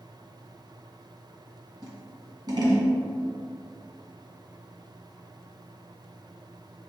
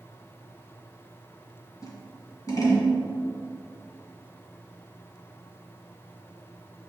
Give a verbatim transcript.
(no speech)